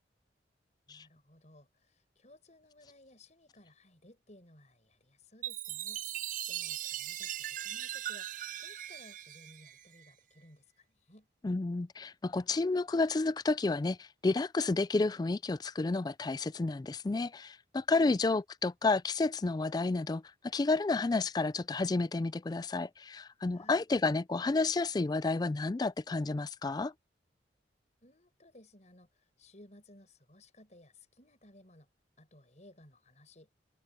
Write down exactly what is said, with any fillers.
なるほど。共通の話題や趣味から入るっていうのはやりやすそうですね。でも会話が続かないときはどうしたら自然にやりとりができるんですかね。うん、まあ、こう沈黙が続くときはね、リラックスできる雰囲気を作るのが大切なんですね。まあ、軽いジョークとか季節の話題など、まあ、気軽な話からちょっと始めてみてください。あの、はい。相手がね、こう話しやすい話題は何だって感じますか？うーんとですね、あの、週末の過ごし方や好きな食べ物、あと映画の話、